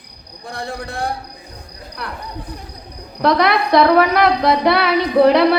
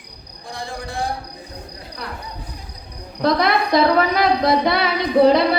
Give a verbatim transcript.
ऊपर आ जाओ बेटा। बघा सर्वांना गदा आणि घोड्यामध्ये